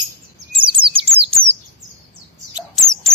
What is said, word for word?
(no speech)